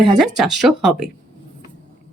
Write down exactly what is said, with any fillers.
হাজার চারশো হবে।